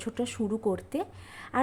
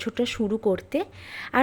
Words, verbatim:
শুরু করতে। আর